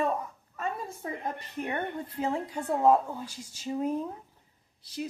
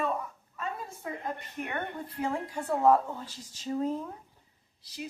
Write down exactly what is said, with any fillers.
So I'm going to start up here with feeling because a lot, oh, and she's chewing. She's